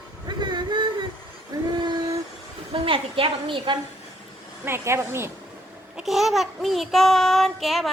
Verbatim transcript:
มึงแม่สิแก้บักหมี่ก่อนแม่แก้บักหมี่แก้บักหมี่ก่อนแก้บัก